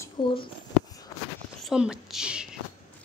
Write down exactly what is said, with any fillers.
you so much.